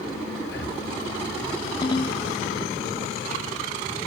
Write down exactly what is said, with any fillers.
(no speech)